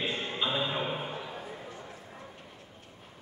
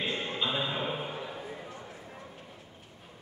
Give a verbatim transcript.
Anna Howard.